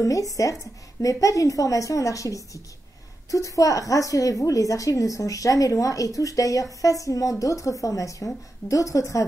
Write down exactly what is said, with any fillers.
certes, mais pas d'une formation en archivistique. Toutefois, rassurez-vous, les archives ne sont jamais loin et touchent d'ailleurs facilement d'autres formations, d'autres travaux.